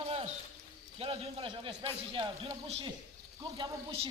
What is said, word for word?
Jalan diun kalau oke spesial, diun pusi, kau apa pusi?